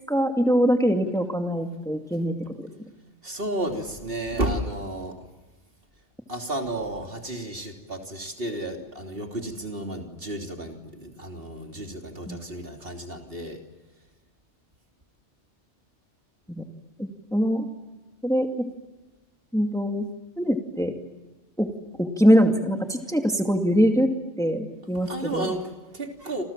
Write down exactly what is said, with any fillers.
か移動だけで見ておかないといけないってことですね。そうですね。あの朝のはちじ出発してであの翌日のまあじゅうじとかにあのじゅうじとかに到着するみたいな感じなんで。そのそれうんと船ってお大きめなんですか。なんかちっちゃいとすごい揺れるって聞きますけど。あでもあの結構